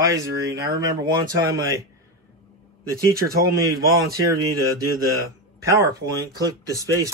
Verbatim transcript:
advisory. And I remember one time I, the teacher told me, volunteered me to do the PowerPoint, click the space